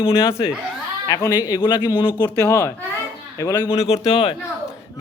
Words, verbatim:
মনে আছে? এখন এগুলা কি মনে করতে হয়? এগুলা কি মনে করতে হয়?